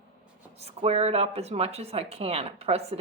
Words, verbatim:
square it up as much as I can. I press it